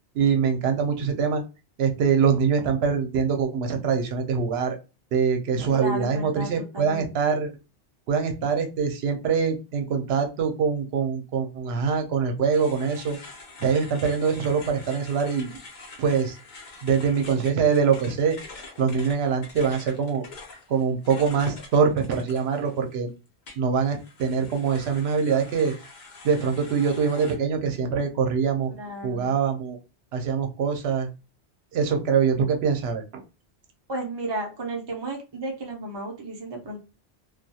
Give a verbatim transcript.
y me encanta mucho ese tema. Este, los niños están perdiendo co- como esas tradiciones de jugar, de que sus Claro, es habilidades verdad, motrices puedan totalmente. estar, puedan estar este, siempre en contacto con, con, con, con, ajá, con el juego, con eso. Ya ellos están perdiendo eso solo para estar en el celular y pues desde mi conciencia, desde lo que sé, los niños en adelante van a ser como, como un poco más torpes, por así llamarlo, porque no van a tener como esas mismas habilidades que de pronto tú y yo tuvimos de pequeño, que siempre corríamos, Claro. jugábamos, hacíamos cosas. Eso creo yo. ¿Tú qué piensas? A ver. Pues mira, con el tema de, de que las mamás utilicen de pronto